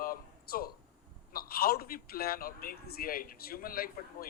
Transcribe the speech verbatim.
Um, so now how do we plan or make these A I agents human-like but no